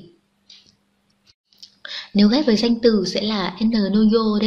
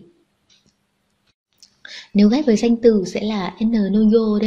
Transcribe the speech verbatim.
Nếu ghép với danh từ sẽ là N no yo đây.